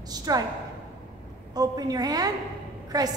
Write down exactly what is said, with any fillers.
strike. Open your hand, crest